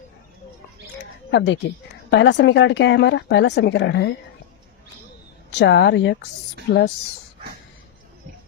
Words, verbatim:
अब देखिए पहला समीकरण क्या है हमारा, पहला समीकरण है चार एक्स प्लस